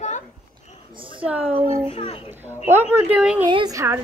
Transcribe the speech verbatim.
So what we're doing is how to